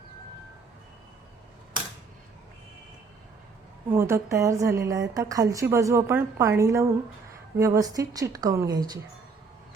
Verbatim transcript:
मोदक तयार झालेला आहे. आता खालची बाजू आपण पाणी लावून व्यवस्थित चिटकवून घ्यायची.